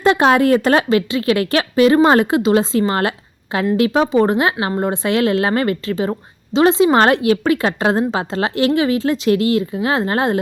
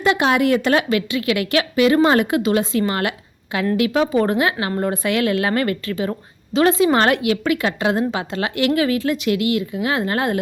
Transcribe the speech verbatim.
இந்த காரியத்தில் வெற்றி கிடைக்க பெருமாளுக்கு துளசி மாலை கண்டிப்பாக போடுங்க. நம்மளோட செயல் எல்லாமே வெற்றி பெறும். துளசி மாலை எப்படி கட்டுறதுன்னு பார்த்துடலாம். எங்கள் வீட்டில் செடி இருக்குங்க, அதனால் அதில்